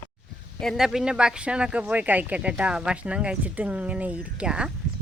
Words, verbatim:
എന്താ പിന്നെ ഭക്ഷണമൊക്കെ പോയി കഴിക്കട്ടെ കേട്ടോ. ഭക്ഷണം കഴിച്ചിട്ട് ഇങ്ങനെ ഇരിക്കാം.